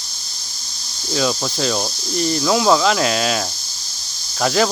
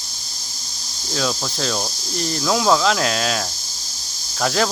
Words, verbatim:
여 보세요. 이 농막 안에 가재